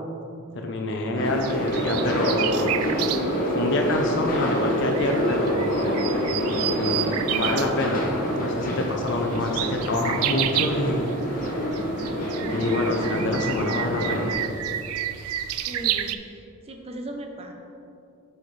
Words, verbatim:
Terminé hace ya, pero un día cansado, al igual que ayer, pero vale la pena. No sé si te pasa lo mismo, hace que trabajas mucho y, y bueno, al final de la semana vale la pena. Sí, pues eso me pasa.